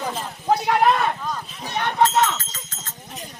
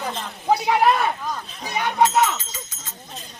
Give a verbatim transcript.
போட்டிக்காரா நீ யார் பாத்தா